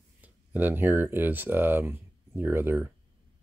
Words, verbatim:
And then here is um, your other